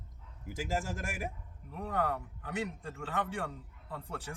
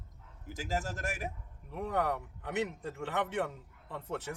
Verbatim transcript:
You think that's a good idea? No, um, I mean, it would have the un- unfortunate